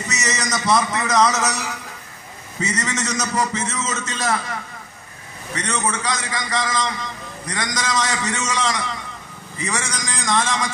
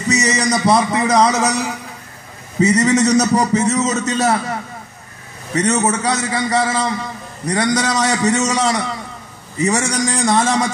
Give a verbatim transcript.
P I എന്ന പാർട്ടിയുടെ ആളുകൾ പിരിവിന് ചെന്നപ്പോ പിരിവ് കൊടുത്തില്ല. പിരിവ് കൊടുക്കാതിരിക്കാൻ കാരണം നിരന്തരമായ പിരിവുകളാണ്. ഇവര് തന്നെ നാലാമത്തെ